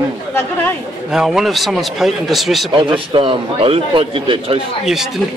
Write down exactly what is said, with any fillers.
Now, I wonder if someone's patented this recipe. I'll just, um, I didn't quite get that taste. Yes, didn't